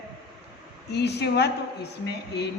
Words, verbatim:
ईश्वर, तो इसमें ए